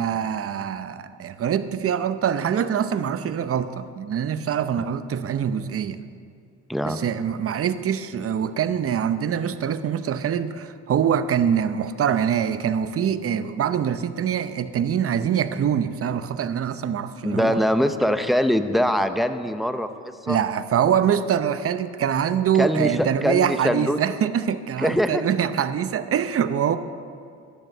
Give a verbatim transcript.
آه، غلطت فيها غلطة لحد دلوقتي أنا أصلا معرفش إيه الغلطة، يعني أنا نفسي أعرف أنا غلطت في أنهي جزئية. بس يعني معرفتش. وكان عندنا مستر اسمه مستر خالد، هو كان محترم يعني. كانوا في بعض المدرسين التانية التانيين عايزين ياكلوني بسبب الخطأ اللي أنا أصلا معرفش اللي ده هو انا مستر خالد ده عجلني مره في حصه. لا، فهو مستر خالد كان عنده كلني آه، ش... تربية كلني حديثة. شلوت. كان عنده تربية حديثة وهو